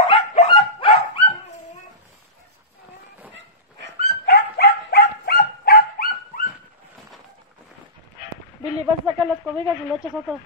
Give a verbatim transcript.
Billy, vas a sacar las cobijas y lo echas a todo.